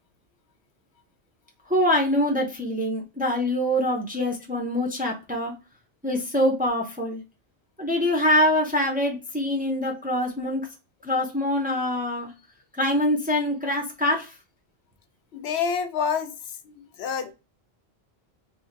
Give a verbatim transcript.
Oh, I know that feeling. The allure of just one more chapter is so powerful. Did you have a favorite scene in the Crossmoon, Crossmoon, uh, Crimson Crash Scarf? There was uh,